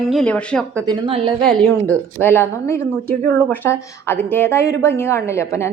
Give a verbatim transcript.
ഭംഗിയില്ലേ, പക്ഷെ ഒക്കത്തിനും നല്ല വിലയുണ്ട്. വില എന്ന് പറഞ്ഞാൽ ഇരുന്നൂറ്റിയൊക്കെ ഉള്ളൂ, പക്ഷെ അതിൻ്റേതായ ഒരു ഭംഗി കാണില്ല. അപ്പം ഞാൻ